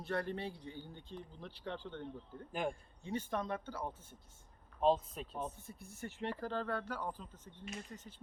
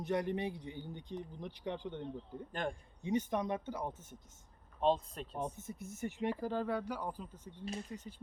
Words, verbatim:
güncellemeye gidiyor. Elindeki bunları çıkartıyorlar M dörtleri. Evet. Yeni standartları altı sekiz. altı sekiz. altı sekizi seçmeye karar verdiler. altı nokta sekiz milimetreyi seçmeye